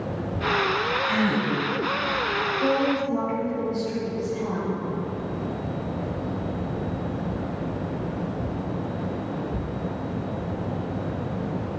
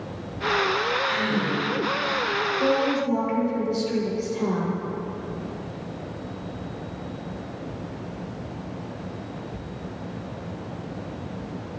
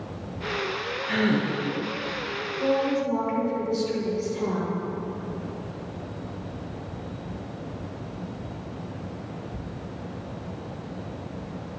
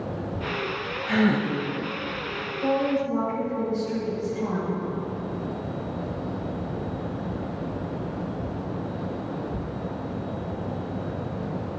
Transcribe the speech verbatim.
Or is walking through the street of his town.